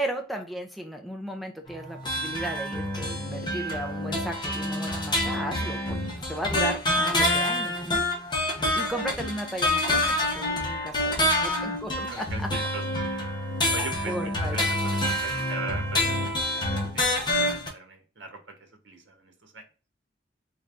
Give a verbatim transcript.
Pero también si en un momento tienes la posibilidad de irte a invertirle a un buen saco y una buena marca, hazlo, porque te va a durar miles de años, ¿no? Y cómpratele una talla más grande, porque nunca sabes que te engorda. La ropa que has utilizado en estos años.